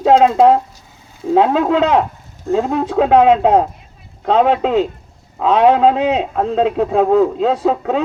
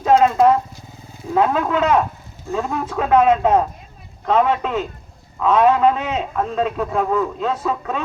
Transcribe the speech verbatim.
ఇచ్చాడంట, నన్ను కూడా నిర్మించుకున్నాడంట. కాబట్టి ఆయననే అందరికీ ప్రభు యేసు క్రీస్తు